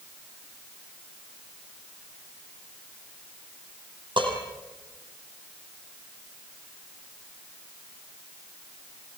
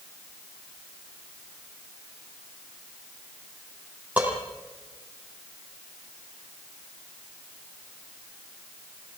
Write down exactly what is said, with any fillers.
(no speech)